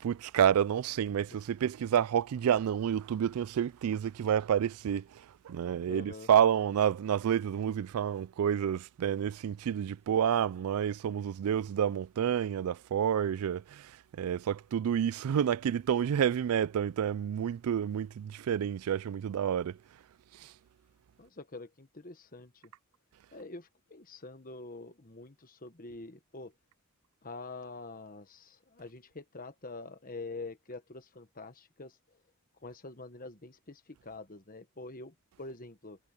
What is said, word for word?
Putz, cara, não sei, mas se você pesquisar rock de anão no YouTube, eu tenho certeza que vai aparecer. Né? Eles Aham. falam, nas, nas letras da música, eles falam coisas, né, nesse sentido de, pô, ah, nós somos os deuses da montanha, da forja, é, só que tudo isso naquele tom de heavy metal, então é muito, muito diferente, eu acho muito da hora. Nossa, cara, que interessante. É, eu fico pensando muito sobre, pô, as, a gente retrata é, criaturas fantásticas com essas maneiras bem especificadas, né? Pô, eu, por exemplo,